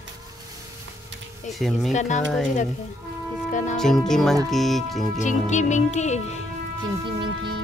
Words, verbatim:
इसका नाम थोड़ी रखे, इसका नाम चिंकी मंकी, चिंकी चिंकी मिंकी, चिंकी मिंकी।